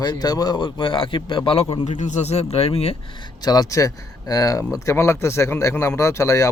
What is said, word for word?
ভাই আকিব ভালো কনফিডেন্স আছে ড্রাইভিংয়ে, চালাচ্ছে। কেমন লাগতেছে এখন? এখন আমরা চালাই